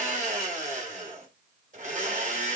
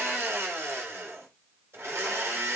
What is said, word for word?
(no speech)